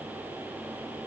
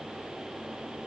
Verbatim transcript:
(no speech)